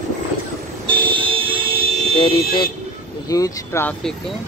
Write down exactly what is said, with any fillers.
There is a huge traffic.